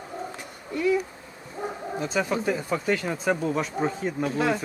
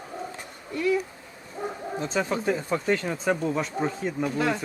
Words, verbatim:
І... Ну, це факти... фактично це був ваш прохід на вулицю. Да.